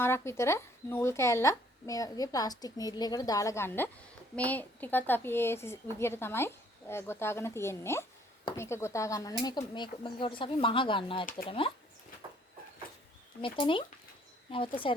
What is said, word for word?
මාරක් විතර නූල් කෑල්ලක් මේ වගේ ප්ලාස්ටික් නීඩලයකට දාලා ගන්න. මේ ටිකත් අපි ඒ විදිහට තමයි ගොතාගෙන තියෙන්නේ. මේක ගොතා ගන්න ඕනේ. මේක මේක කොටස අපි මහ ගන්නවා ඇත්තටම. මෙතනින් නැවත